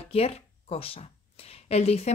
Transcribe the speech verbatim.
cualquier cosa. Él dice